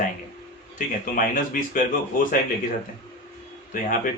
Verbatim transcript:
जाएंगे, ठीक है। तो माइनस बी स्क्वायर को ओ साइड लेके जाते हैं, तो यहाँ पे